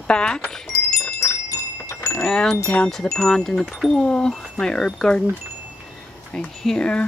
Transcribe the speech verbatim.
back around down to the pond and the pool, my herb garden right here.